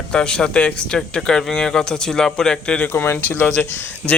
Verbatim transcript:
তার সাথে এক্সট্রা একটা কার্ভিংয়ের কথা ছিল। আপুর একটাই রেকমেন্ড ছিল যে যে